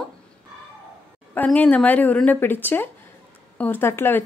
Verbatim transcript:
பாருங்கள், இந்த மாதிரி உருண்டை பிடிச்சு ஒரு தட்டில் வச்சு